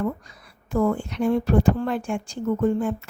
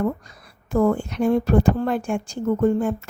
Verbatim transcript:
তো এখানে আমি প্রথমবার যাচ্ছি গুগল ম্যাপ